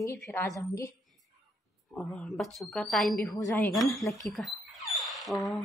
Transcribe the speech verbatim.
फिर आ जाऊंगी और बच्चों का टाइम भी हो जाएगा ना लक्की का। और